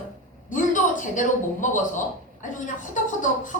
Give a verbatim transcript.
물도 제대로 못 먹어서 아주 그냥 허덕허덕하고